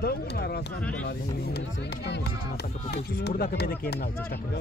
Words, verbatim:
Dă una razan de la ori să nu știu ce mă atacă pe toți. Spur dacă vede că e înalt, ăștia.